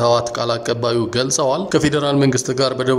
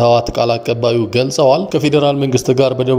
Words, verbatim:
ህወሓት ቃል አቀባዩ ገልጸዋል። ከፌደራል መንግስት ጋር